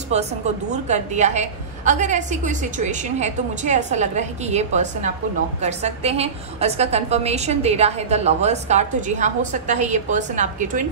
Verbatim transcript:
Person को दूर कर दिया है। अगर ऐसी कोई सिचुएशन है तो मुझे ऐसा लग रहा है कि ये पर्सन आपको नॉक कर सकते हैं और इसका कंफर्मेशन दे रहा है द लवर्स कार्ड। तो जी हाँ, हो सकता है ये पर्सन आपके ट्विन